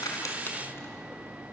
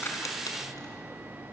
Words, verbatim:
(no speech)